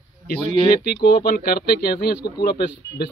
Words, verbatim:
इस खेती को अपन करते कैसे हैं, इसको पूरा